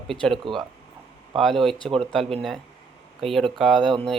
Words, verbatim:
തിളപ്പിച്ചെടുക്കുക. പാൽ ഒഴിച്ച് കൊടുത്താൽ പിന്നെ കൈയെടുക്കാതെ ഒന്ന്